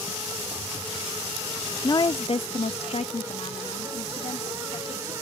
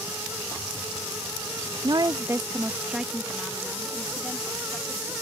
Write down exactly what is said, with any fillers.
Nor is this the most striking phenomenon. Incidents